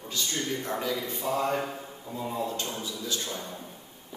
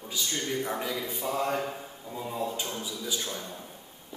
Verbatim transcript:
or distribute our negative five among all the terms in this trinomial.